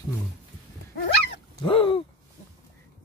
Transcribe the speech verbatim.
Hmm. Oh.